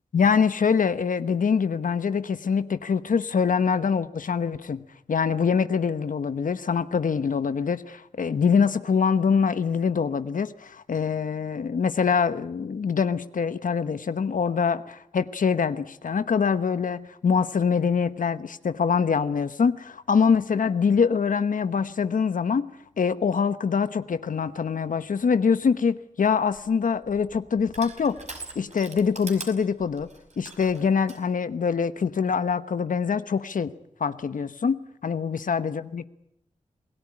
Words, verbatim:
Yani şöyle e, dediğin gibi bence de kesinlikle kültür söylemlerden oluşan bir bütün. Yani bu yemekle de ilgili olabilir, sanatla da ilgili olabilir, e, dili nasıl kullandığınla ilgili de olabilir. E, mesela bir dönem işte İtalya'da yaşadım. Orada hep şey derdik işte ne kadar böyle muasır medeniyetler işte falan diye anlıyorsun. Ama mesela dili öğrenmeye başladığın zaman e, o halkı daha çok yakından tanımaya başlıyorsun ve diyorsun ki ya aslında öyle çok da bir fark yok. İşte dedikoduysa dedikodu. İşte genel hani böyle kültürle alakalı benzer çok şey fark ediyorsun. Hani bu bir sadece örnek.